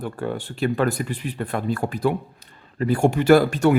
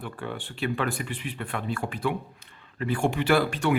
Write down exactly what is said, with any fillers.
Donc euh, ceux qui n'aiment pas le C plus plus peuvent faire du micro Python. Le micro Python